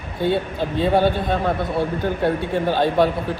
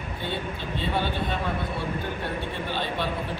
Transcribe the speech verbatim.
सही है। अब ये वाला जो है हमारे पास ऑर्बिटल कैविटी के अंदर आई बाल को फिट